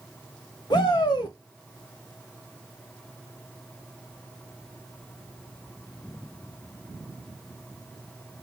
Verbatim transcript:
Woo!